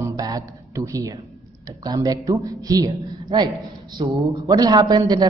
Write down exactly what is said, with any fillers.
back to here, come back to here, right? So what will happen then?